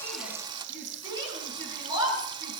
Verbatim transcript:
You seem to be lost between